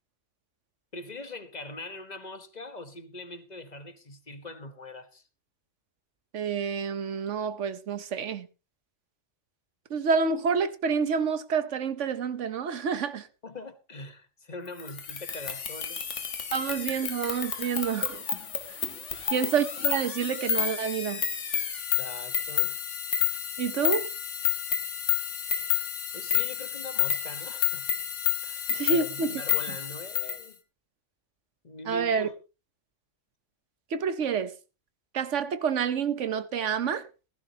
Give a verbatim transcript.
¿Prefieres reencarnar en una mosca o simplemente dejar de existir cuando mueras? Eh, no, pues no sé. Pues a lo mejor la experiencia mosca estaría interesante, ¿no? Ser una mosquita cagazona. Vamos viendo, vamos viendo. ¿Quién soy yo para decirle que no a la vida? Exacto. ¿Y tú? Pues sí, yo creo que una mosca, ¿no? Para Sí. estar volando, eh. Ni, A ni ver, modo. ¿qué prefieres? ¿Casarte con alguien que no te ama